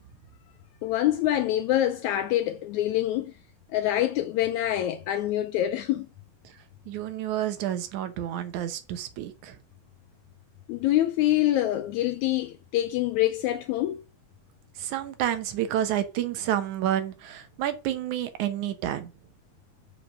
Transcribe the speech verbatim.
Once my neighbor started drilling right when I unmuted. Universe does not want us to speak. Do you feel uh, guilty taking breaks at home? Sometimes because I think someone might ping me anytime.